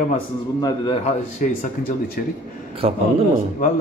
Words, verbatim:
Yapamazsınız. Bunlar dediler şey sakıncalı içerik. Kapandı mı? Vallahi